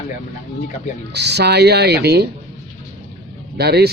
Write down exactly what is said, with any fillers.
Saya ini dari